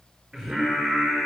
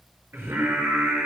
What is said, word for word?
(no speech)